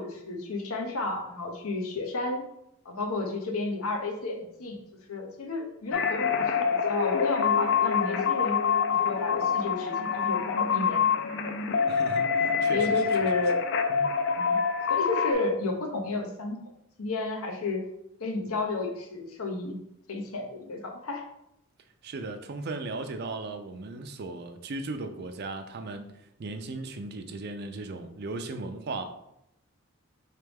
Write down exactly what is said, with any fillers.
就是去山上，然后去雪山，呃，包括就这边离阿尔卑斯也很近，就是其实娱乐活动还是比较多样化，让年轻人就是打游戏这个事情就是无可避免的。所以就是，所以就是有不同也有相同。今天还是跟你交流也是受益匪浅的一个状态。是的，充分了解到了我们所居住的国家，他们年轻群体之间的这种流行文化